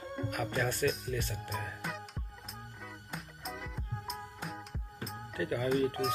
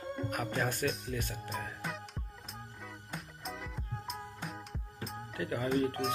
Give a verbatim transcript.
आप यहाँ से ले सकते हैं। ठीक है, हैवी